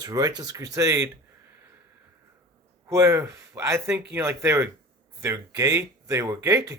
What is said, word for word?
Righteous Crusade, where I think, you know, like they were, they're gay, they were gay together.